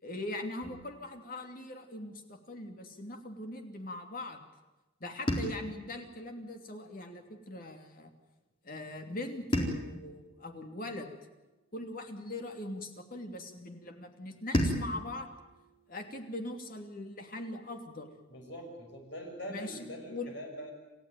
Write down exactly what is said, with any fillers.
يعني هو كل واحد اه ليه رأي مستقل، بس ناخد وندي مع بعض. ده حتى يعني ده الكلام ده سواء يعني على فكرة بنت أو الولد، كل واحد ليه رأي مستقل، بس بن لما بنتناقش مع بعض أكيد بنوصل لحل أفضل. بالظبط بالظبط ده ده ماشي. ده الكلام بقى